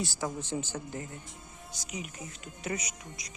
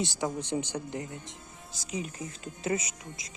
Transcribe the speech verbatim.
триста вісімдесят дев'ять. Скільки їх тут? Три штучки.